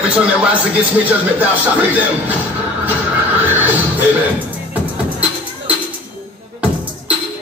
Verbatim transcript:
Return that rise against me, judgment thou shalt condemn. Amen.